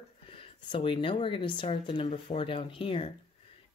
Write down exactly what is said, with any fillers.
So we know we're going to start at the number four down here.